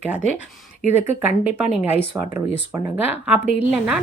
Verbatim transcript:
இருக்காது. இதுக்கு கண்டிப்பாக நீங்கள் ஐஸ் வாட்டர் யூஸ் பண்ணுங்கள். அப்படி இல்லைன்னா